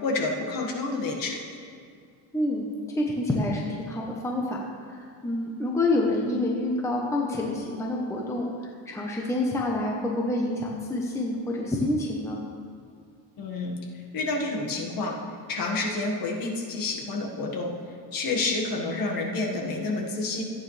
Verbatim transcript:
或者不靠窗的位置。嗯，这听起来是挺好的方法。嗯，如果有人因为晕高放弃了喜欢的活动，长时间下来会不会影响自信或者心情呢？嗯，遇到这种情况，长时间回避自己喜欢的活动，确实可能让人变得没那么自信。